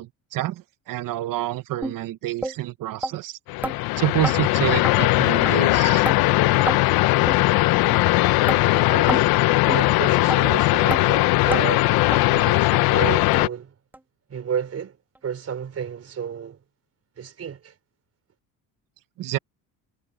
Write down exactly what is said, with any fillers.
tough and a long fermentation process, supposed to take fifteen days. Would be worth it for something so distinct.